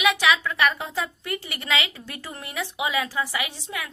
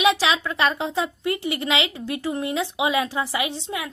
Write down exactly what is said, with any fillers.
पहला चार प्रकार का होता है पीट लिग्नाइट, बिटुमिनस और एंथ्रासाइट, जिसमें